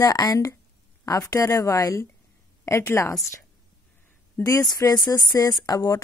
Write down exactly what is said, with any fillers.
the end, after a while, at last. These phrases says about